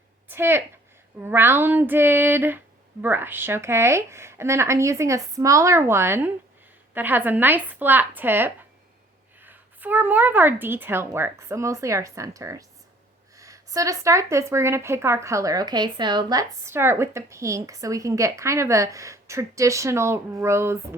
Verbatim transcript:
tip rounded brush, okay? And then I'm using a smaller one that has a nice flat tip for more of our detail work, so mostly our centers. So to start this, we're going to pick our color, okay? So let's start with the pink so we can get kind of a traditional rose